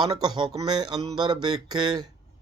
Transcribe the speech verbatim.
ਨਾਨਕ ਹੁਕਮੇ ਅੰਦਰ ਵੇਖੇ